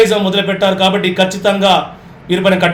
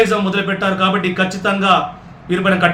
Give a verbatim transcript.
మొదలు పెట్టారు కాబట్టి ఖచ్చితంగా వీరిపైన